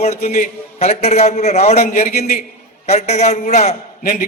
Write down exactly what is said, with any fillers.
పడుతుంది. కలెక్టర్ గారు కూడా రావడం జరిగింది. కలెక్టర్ గారు కూడా నేను